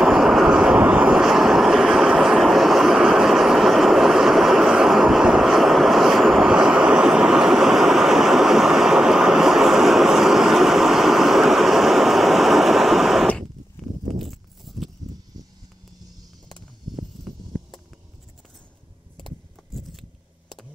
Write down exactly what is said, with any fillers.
(no speech)